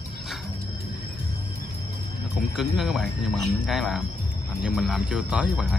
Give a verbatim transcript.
Nó cũng cứng đó các bạn, nhưng mà những cái là hình như mình làm chưa tới các bạn.